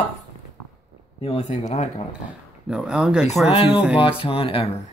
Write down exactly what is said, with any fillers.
The only thing that I got to play. No, Alan got the quite a few things. The final BotCon ever.